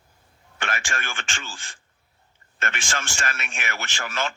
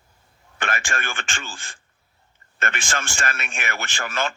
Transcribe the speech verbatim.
But I tell you of a truth, there be some standing here which shall not